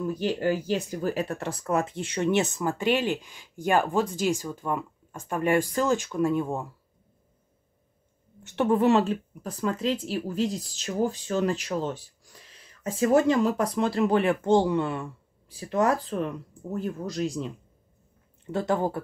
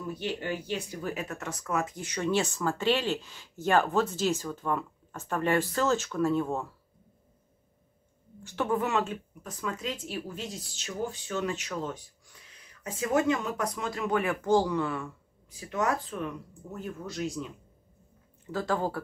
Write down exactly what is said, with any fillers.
Если вы этот расклад еще не смотрели, я вот здесь вот вам оставляю ссылочку на него, чтобы вы могли посмотреть и увидеть, с чего все началось. А сегодня мы посмотрим более полную ситуацию о его жизни. До того, как